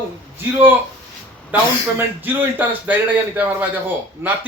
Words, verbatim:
Zero down payment zero interest direct আইয়া নিতে পারবা। দেখো নাতি